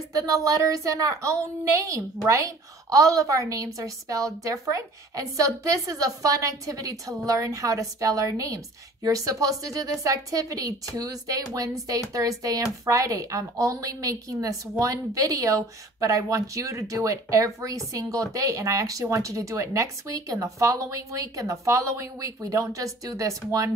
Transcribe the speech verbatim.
than the letters in our own name, right? All of our names are spelled different. And so this is a fun activity to learn how to spell our names. You're supposed to do this activity Tuesday, Wednesday, Thursday, and Friday. I'm only making this one video, but I want you to do it every single day. And I actually want you to do it next week and the following week and the following week. We don't just do this one